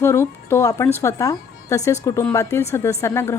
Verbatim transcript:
स्वरूप तो आपण स्वतः तसेच कुटुंबातील सदस्यांना ग्रहण